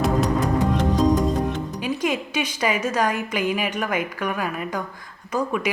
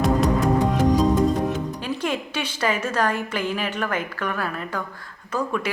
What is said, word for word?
എനിക്ക് ഏറ്റവും ഇഷ്ടമായത് ഇതാ ഈ പ്ലെയിൻ ആയിട്ടുള്ള വൈറ്റ് കളറാണ് കേട്ടോ. അപ്പോൾ കുട്ടികൾ